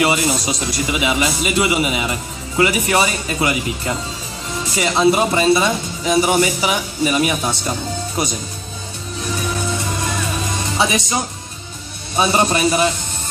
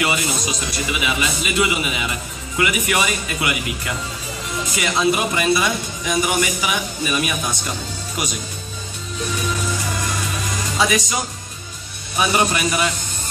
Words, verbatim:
Fiori, non so se riuscite a vederle, le due donne nere, quella di Fiori e quella di Picca, che andrò a prendere e andrò a mettere nella mia tasca, così. Adesso andrò a prendere